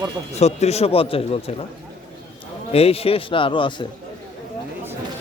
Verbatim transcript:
ছত্রিশশো পঞ্চাশ বলছে না? এই শেষ না আরও আছে?